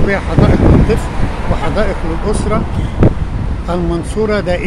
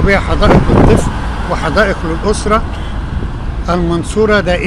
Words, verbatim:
فيها حدائق للطفل وحدائق للأسرة. المنصورة دائما